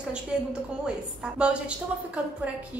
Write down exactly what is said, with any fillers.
de pergunta como esse, tá? Bom, gente, então vou ficando por aqui.